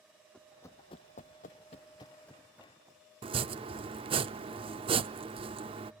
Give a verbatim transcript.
(no speech)